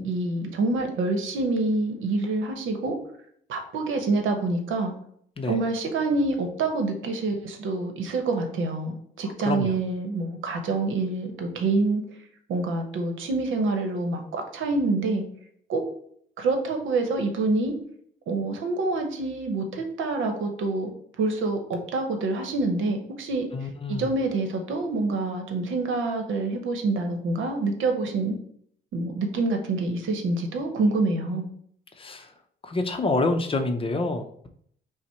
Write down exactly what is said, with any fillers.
이 정말 열심히 일을 하시고 바쁘게 지내다 보니까 네. 정말 시간이 없다고 느끼실 수도 있을 것 같아요. 아 그럼요. 직장일, 뭐 가정일, 또 개인 뭔가 또 취미 생활로 막 꽉 차 있는데 꼭 그렇다고 해서 이분이 어 '성공하지 못했다.'라고 또 볼 수 없다고들 하시는데 혹시 이 음. 점에 대해서도 뭔가 좀 생각을 해 보신다든가 느껴보신 뭐 느낌 같은 게 있으신지도 궁금해요. 그게 참 어려운 지점인데요.